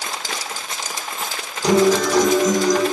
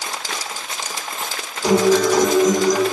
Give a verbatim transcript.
(no speech)